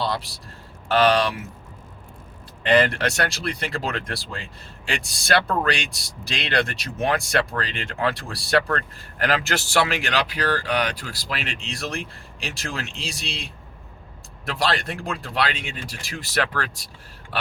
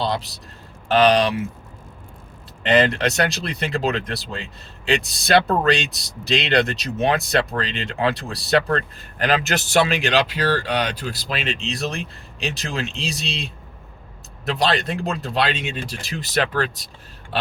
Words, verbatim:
ops. Um, and essentially think about it this way. It separates data that you want separated onto a separate, and I'm just summing it up here uh, to explain it easily, into an easy divide. Think about it, dividing it into two separate